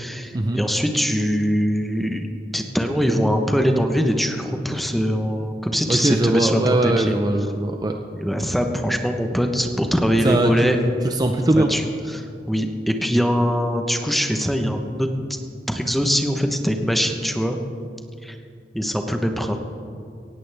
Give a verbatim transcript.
Et Mhm. ensuite, tu... tes talons, ils vont un peu aller dans le vide et tu repousses euh, en- comme si tu Ok, essayais de je te mettre sur la vois. pointe des Ouais, ouais, je pieds. vois, je vois. Ouais. Et bah ça, franchement, mon pote, pour travailler les Ça, tu, mollets, tu le sens plutôt ça bien. tue. Oui. Et puis, un... du coup, je fais ça. Il y a un autre exo aussi, en fait, c'est t'as une machine, tu vois. Et c'est un peu le même principe.